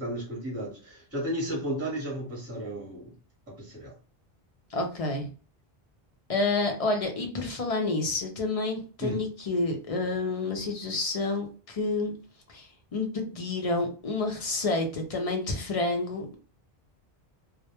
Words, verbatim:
nas quantidades. Já tenho isso apontado e já vou passar ao, à passarela. Ok. Uh, olha, e por falar nisso, eu também tenho aqui uh, uma situação que me pediram uma receita também de frango